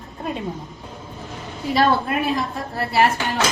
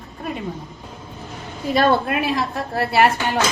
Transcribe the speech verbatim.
Ready ಮಾಡೋಣ. ಈಗ ಒಗ್ಗರಣೆ ಹಾಕಕ್ಕೆ ಗ್ಯಾಸ್ ಮೇಲೆ